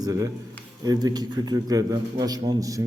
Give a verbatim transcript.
Evdeki kötülüklerden ulaşmamız için